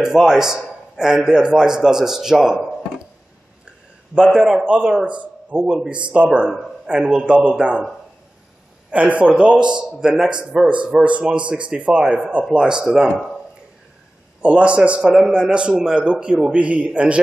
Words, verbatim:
advice, and the advice does its job. But there are others who will be stubborn and will double down. And for those, the next verse, verse one sixty-five, applies to them. Allah says, فَلَمَّا نَسُوا مَا ذُكِّرُوا بِهِ, and